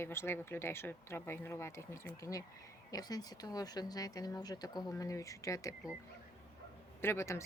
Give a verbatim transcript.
важливих людей, що треба ігнорувати їхні дзвінки. Ні. Я в сенсі того, що, знаєте, нема вже такого в мене відчуття, типу, треба там